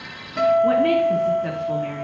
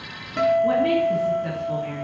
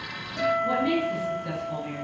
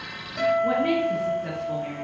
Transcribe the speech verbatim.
What makes a successful marriage?